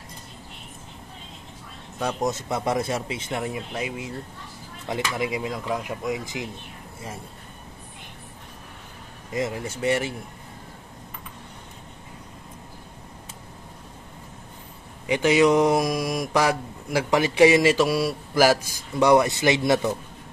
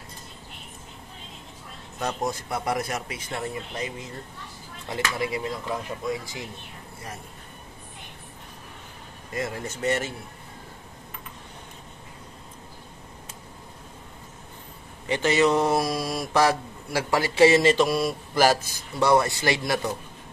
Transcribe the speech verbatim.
Tapos ipapa-resurface na rin yung flywheel. Palit na rin kami ng crankshaft oil seal. Yan. Ayan, release bearing. Ito yung pag nagpalit kayo nitong clutch, bawa slide na to.